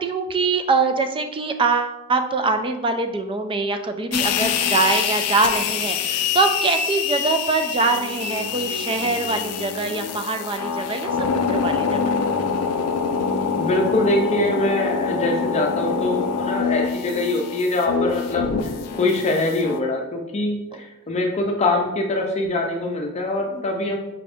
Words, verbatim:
देखती हूँ कि अ, जैसे कि आप आने वाले दिनों में या कभी भी अगर जाएँ या जा रहे हैं, तो आप कैसी जगह पर जा रहे हैं? कोई शहर वाली जगह या पहाड़ वाली जगह या समुद्र वाली जगह? बिल्कुल, देखिए मैं जैसे जाता हूँ तो ना ऐसी जगह ही होती है जहाँ पर मतलब कोई शहर ही हो बड़ा, क्योंकि मेरे को तो काम की तरफ से ही जाने को मिलता है और तभी हम